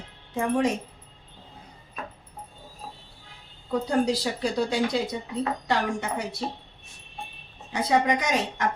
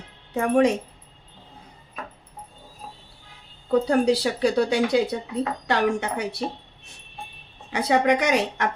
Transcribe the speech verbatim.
त्यामुळे कोथिंबीर शक्यतो त्यांच्या ह्याच्यातली टाळून टाकायची. अशा प्रकारे